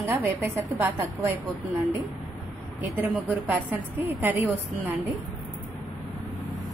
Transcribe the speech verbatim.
వేపేసరికి బాగా తక్కువ అయిపోతుందండి. ఇద్దరు ముగ్గురు పర్సన్స్కి కర్రీ వస్తుందండి.